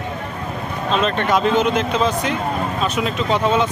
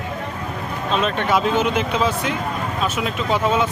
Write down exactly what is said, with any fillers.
আমরা একটা গাভী গরু দেখতে পাচ্ছি, আসুন একটু কথা বলা।